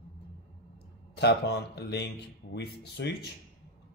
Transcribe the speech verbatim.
Tap on link with switch.